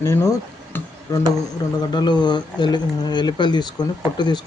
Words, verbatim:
నేను రెండు రెండు గడ్డలు ఎల్లి ఎల్లిపాయలు తీసుకొని పొట్టు తీసుకొని